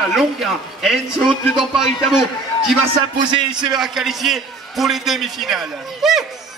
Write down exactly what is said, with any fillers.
Longa, Enzo dans Paris Tamo qui va s'imposer et se verra qualifié pour les demi-finales.